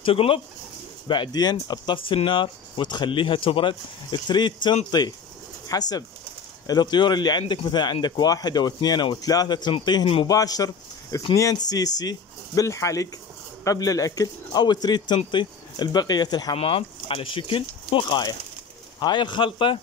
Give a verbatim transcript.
تقلب بعدين تطفي النار وتخليها تبرد. تريد تنطي حسب الطيور اللي عندك، مثلا عندك واحد او اثنين او ثلاثة، تنطيهن مباشر اثنين سيسي بالحلق قبل الاكل، او تريد تنطي البقية الحمام على شكل وقاية. هاي الخلطة